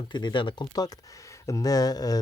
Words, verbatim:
Антенний йде на контакт, не